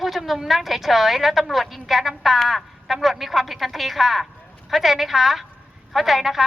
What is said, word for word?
ผู้ชุมนุมนั่งเฉยๆแล้วตำรวจยิงแก๊สน้ำตาตำรวจมีความผิดทันทีค่ะเข้าใจไหมคะเข้าใจนะคะ